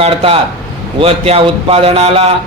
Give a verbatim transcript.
काढतात व त्या उत्पादनाला